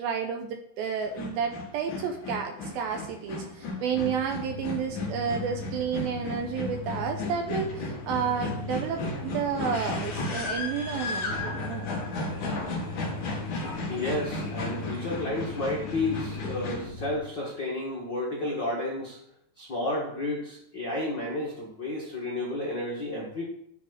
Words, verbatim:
right of the uh, that types of ca- scarcities. When we are getting this uh, this clean energy with us, that will uh, develop the uh, environment. Yes, and future clients might be uh, self-sustaining vertical gardens, smart grids, A I managed waste renewable energy every